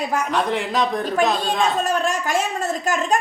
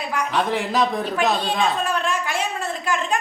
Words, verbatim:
அதுல என்ன பேர் இருக்கோ அதுதான் சொல்ல வர்றா. கல்யாணம் பண்ணது ரெக்கார்ட் இருக்கா?